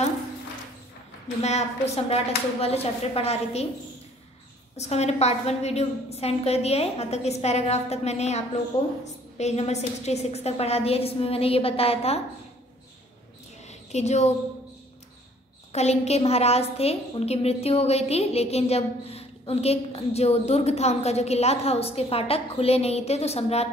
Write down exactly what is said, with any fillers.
जो मैं आपको सम्राट अशोक वाले चैप्टर पढ़ा रही थी उसका मैंने पार्ट वन वीडियो सेंड कर दिया है। यहाँ तक इस पैराग्राफ तक मैंने आप लोगों को पेज नंबर सिक्सटी सिक्स तक पढ़ा दिया, जिसमें मैंने ये बताया था कि जो कलिंग के महाराज थे उनकी मृत्यु हो गई थी, लेकिन जब उनके जो दुर्ग था, उनका जो किला था, उसके फाटक खुले नहीं थे, तो सम्राट